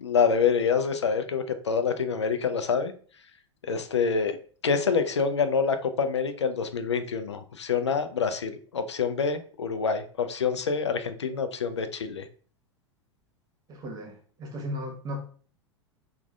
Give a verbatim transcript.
la deberías de saber, creo que toda Latinoamérica la sabe. Este, ¿qué selección ganó la Copa América en dos mil veintiuno? Opción A, Brasil. Opción B, Uruguay. Opción C, Argentina. Opción D, Chile. Híjole, esta sí no, no.